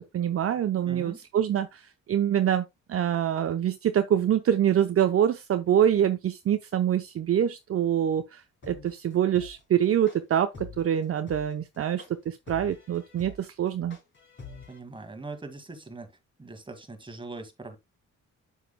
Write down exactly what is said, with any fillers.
Понимаю, но мне вот Мгм. сложно именно, а, вести такой внутренний разговор с собой и объяснить самой себе, что это всего лишь период, этап, который надо, не знаю, что-то исправить. Но вот мне это сложно. Понимаю. Но это действительно достаточно тяжело испра